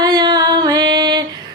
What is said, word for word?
में